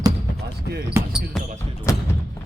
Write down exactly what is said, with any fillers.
맛있게 맛있게 준다 맛있게 줘.